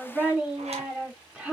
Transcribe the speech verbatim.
running at a